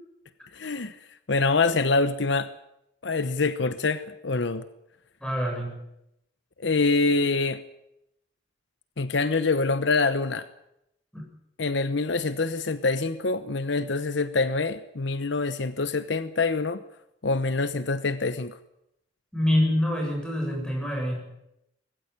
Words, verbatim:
Bueno, vamos a hacer la última. A ver si se corcha o no. Hágale. Eh, ¿En qué año llegó el hombre a la luna? ¿En el mil novecientos sesenta y cinco, mil novecientos sesenta y nueve, mil novecientos setenta y uno o mil novecientos setenta y cinco? Mil novecientos sesenta y nueve.